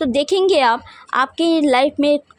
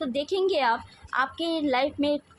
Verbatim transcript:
तो देखेंगे आप आपकी लाइफ में